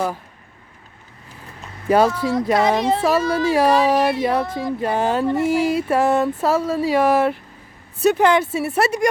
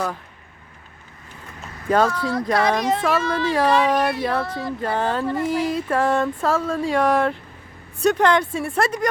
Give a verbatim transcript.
Yalçıncan sallanıyor. Yalçıncan Nitan sallanıyor. Süpersiniz. Hadi bir